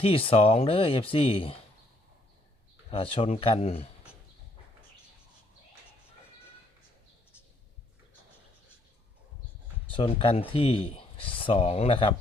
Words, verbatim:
ที่สองเด้อ เอฟ ซี อ่าชนกันชนกันที่สองนะครับ